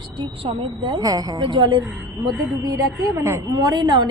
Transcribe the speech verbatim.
Stick সমেত দেয়, জলের মধ্যে ডুবিয়ে রাখে, মানে মরে না।